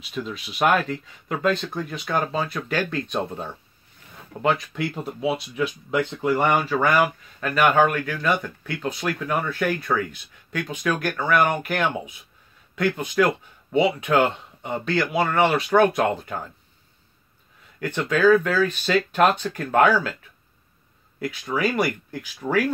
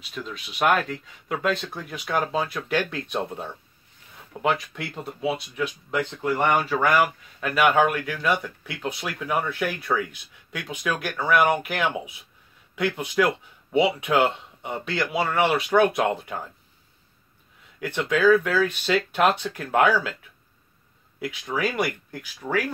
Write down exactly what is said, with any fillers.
to their society. They're basically just got a bunch of deadbeats over there. A bunch of people that wants to just basically lounge around and not hardly do nothing. People sleeping under shade trees. People still getting around on camels. People still wanting to uh, be at one another's throats all the time. It's a very, very sick, toxic environment. Extremely, extremely